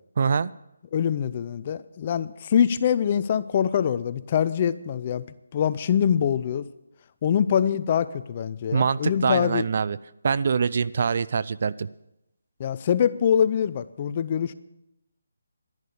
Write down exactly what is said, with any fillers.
Hı hı. Ölüm nedeni de. Lan su içmeye bile insan korkar orada. Bir tercih etmez ya. Bir, ulan şimdi mi boğuluyoruz? Onun paniği daha kötü bence ya. Ölüm Mantıklı, aynen tarihi aynen abi. Ben de öleceğim tarihi tercih ederdim. ya sebep bu olabilir bak. Burada görüş